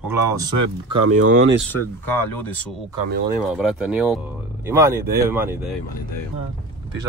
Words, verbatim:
Pogledao sve kamioni, sve ka ljudi su u kamionima, brate, nije ovo... Ima ni ideju, ima ni ideju, ima ni ideju.